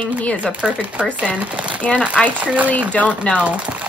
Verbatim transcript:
He is a perfect person, and I truly don't know